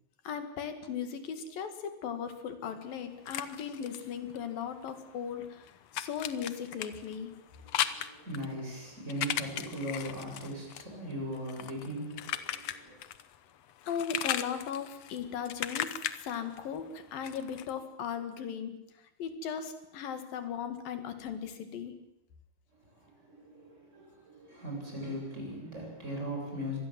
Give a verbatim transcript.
I bet music is just a powerful outlet. I've been listening to a lot of old soul music lately. Nice. Any particular artist you are digging? Um, a lot of Eta James, Sam Cooke, and a bit of Al Green. It just has the warmth and authenticity. Absolutely. That era of music